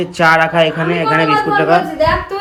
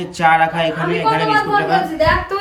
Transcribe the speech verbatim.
চা রাখা এখানে এখানে বিস্কুট রাখা।